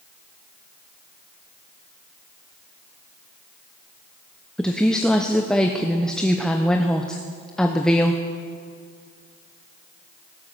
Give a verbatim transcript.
Put a few slices of bacon in the stew pan when hot. Add the veal.